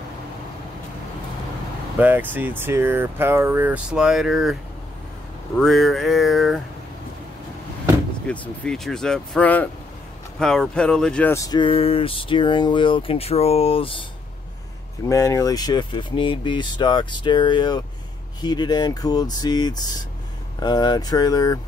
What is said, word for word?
Back seats here, power rear slider, rear air. Let's get some features up front. Power pedal adjusters, steering wheel controls. Can manually shift if need be. Stock stereo, heated and cooled seats, uh, trailer